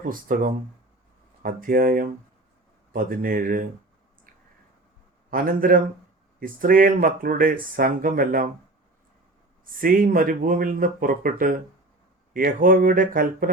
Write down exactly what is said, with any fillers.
പുസ്തകം അധ്യായം പതിനേഴ്. അനന്തരം ഇസ്രായേൽ മക്കളുടെ സംഘമെല്ലാം സീൻ മരുഭൂമിയിൽ നിന്ന് പുറപ്പെട്ട് യഹോവയുടെ കൽപ്പന